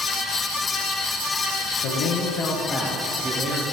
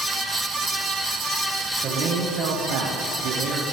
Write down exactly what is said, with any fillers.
The lane fell flat. The air